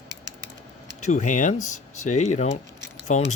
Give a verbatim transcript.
two hands. See, you don't, phones